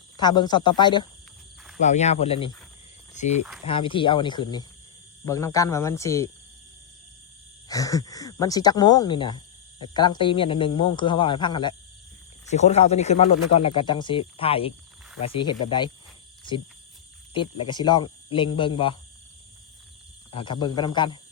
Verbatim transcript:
ถ้าเบิ่งสอดต่อไปเด้อเบายาวผลแล้วนี่สิหาวิธีเอาอันนี้ขึ้นนี่เบิ่งน้ำกันว่ามันสิ มันสิจักโมงนี่นะกำลังตีเมียนหนึ่งโมงคือเขาว่าให้พังกันแล้วสิคนเขาตัวนี้ขึ้นมาลดไปก่อนแล้วก็จังสิถ่ายอีกว่าสิเห็ดแบบใดสิติดแล้วก็สิลองเล็งเบิ่งบ่อ่ากับเบิ่งไปนำกัน